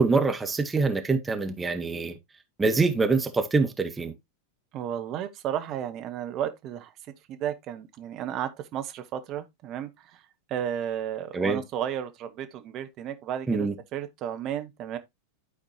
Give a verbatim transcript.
أول مرّة حسّيت فيها إنّك أنت من يعني مزيج ما بين ثقافتين مختلفين؟ والله بصراحة يعني أنا الوقت اللي حسّيت فيه ده كان يعني أنا قعدت في مصر فترة تمام، آآ وأنا تمام. صغير واتربيت وكبرت هناك، وبعد كده إمم. سافرت عمان تمام.